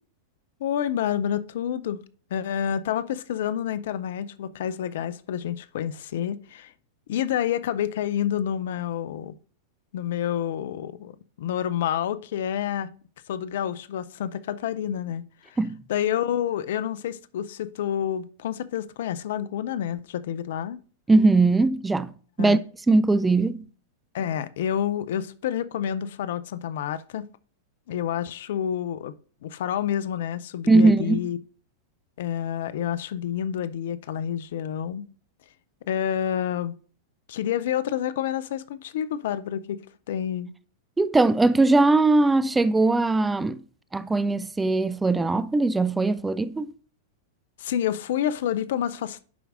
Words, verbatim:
Oi, Bárbara, tudo? Eh, tava pesquisando na internet locais legais para a gente conhecer e daí acabei caindo no meu, no meu normal, que é que sou do Gaúcho, gosto de Santa Catarina, né? Daí eu, eu não sei se tu, se tu, com certeza tu conhece Laguna, né? Tu já esteve lá? Uhum, já. Ah, Belíssimo, inclusive. É, eu, eu super recomendo o Farol de Santa Marta. Eu acho o farol mesmo, né? Subir Uhum. ali. Eu acho lindo ali aquela região. É, Queria ver outras recomendações contigo, Bárbara. O que que tu tem? Então, eh, tu já chegou a, a conhecer Florianópolis? Já foi a Floripa? Sim, eu fui a Floripa, mas faz